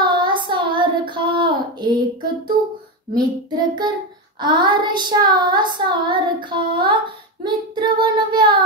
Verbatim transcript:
सारखा एक तू मित्र कर आरशा सारखा मित्र बनव्या